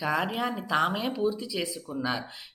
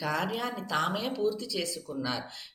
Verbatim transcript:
కార్యాన్ని తామే పూర్తి చేసుకున్నారు.